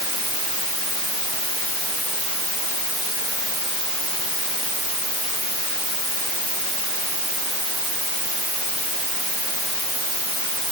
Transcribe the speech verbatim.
(no speech)